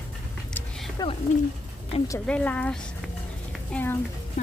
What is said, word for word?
các bạn mình em trở về là em